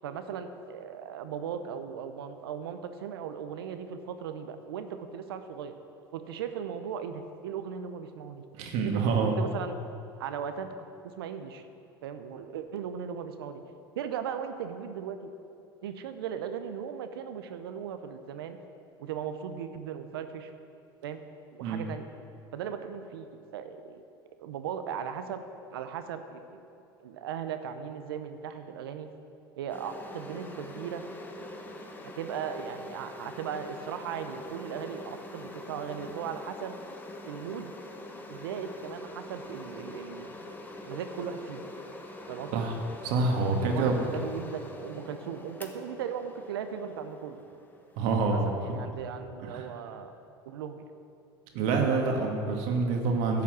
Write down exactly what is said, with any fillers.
فمثلا باباك او او او مامتك سمعوا الاغنيه دي في الفتره دي بقى وانت كنت لسه عيل صغير، كنت شايف الموضوع ايه ده؟ ايه الاغنيه اللي هم بيسمعوها دي؟ انت اه مثلا على وقتها انت كنت بتسمع انجلش، فاهم؟ ايه الاغنيه اللي هم بيسمعوها دي؟ ترجع بقى وانت كبير دلوقتي تشغل الاغاني اللي هم كانوا بيشغلوها في الزمان وتبقى مبسوط جدا ومفرفش، فاهم؟ وحاجه مم. تانيه. فده اللي بتكلم فيه. آه، بابا على حسب على حسب اهلك عاملين ازاي من ناحيه الاغاني. هي اعتقد بنسبه كبيره هتبقى يعني ع- هتبقى الصراحه عادي. كل الاغاني اللي اعتقد اللي بتسمع اغاني بس هو على حسب المود، زائد كمان حسب ال- ال- مزاج كل واحد فيهم، فاهم قصدي؟ صح صح هو يعني كده هو كده. انا بالنسبه لي جدا ام كلثوم ام كلثوم دي تقريبا ممكن تلاقيها في بتاع ام كلثوم مثلا، يعني اه عند عند اللي هو كلهم كده. لا لا لا ام كلثوم دي طبعا